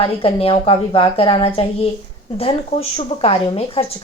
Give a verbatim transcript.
हमारी कन्याओं का विवाह कराना चाहिए। धन को शुभ कार्यों में खर्च